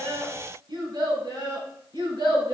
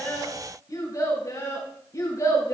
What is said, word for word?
You go, girl. You go, girl.